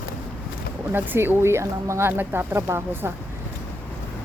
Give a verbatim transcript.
nagsiuwian ng mga nagtatrabaho sa